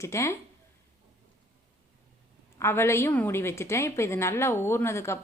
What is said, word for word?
வச்சுட்டேன். அவளையும் மூடி வச்சுட்டேன். இப்போ இது நல்லா ஊறினதுக்கு